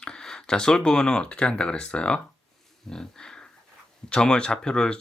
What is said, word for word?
자, 솔브는 어떻게 한다 그랬어요? 점을 좌표를